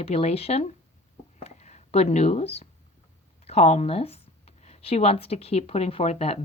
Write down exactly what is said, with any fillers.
manipulation, good news, calmness. She wants to keep putting forth that